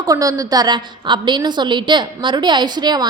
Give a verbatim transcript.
கொண்டு வந்து தரேன் அப்படின்னு சொல்லிட்டு மறுபடியும் ஐஸ்வர்யா